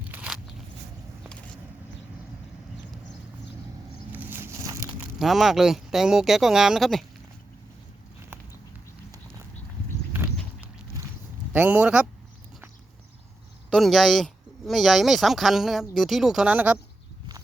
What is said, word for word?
งามมากเลยแตงโมแกก็งามนะครับนี่แตงโมนะครับต้นใหญ่ไม่ใหญ่ไม่สำคัญนะครับอยู่ที่ลูกเท่านั้นนะครับ